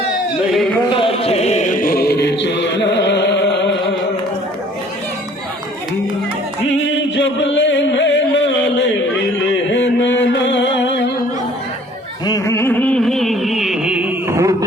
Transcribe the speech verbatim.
जबले नैना ले मिले हैं नैना